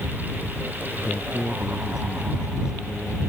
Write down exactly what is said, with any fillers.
Thank you.